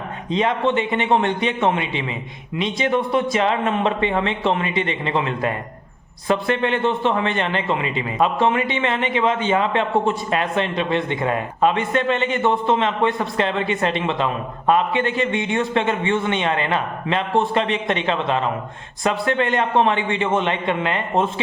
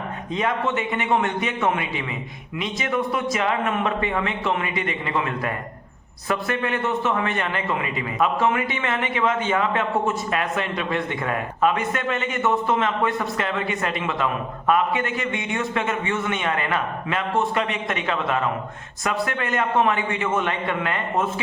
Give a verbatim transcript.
ये आपको देखने को मिलती है कम्युनिटी में। नीचे दोस्तों चार नंबर पे हमें कम्युनिटी देखने को मिलता है। सबसे पहले दोस्तों हमें जाना है कम्युनिटी में। अब कम्युनिटी में आने के बाद यहाँ पे आपको कुछ ऐसा इंटरफेस दिख रहा है। अब इससे पहले कि दोस्तों मैं आपको इस सब्सक्राइबर की सेटिंग बताऊं, आपके देखिए वीडियोस पे अगर व्यूज नहीं आ रहे हैं ना, मैं आपको उसका भी एक तरीका बता रहा हूँ। सबसे पहले आपको हमारी वीडियो को लाइक करना है और उसके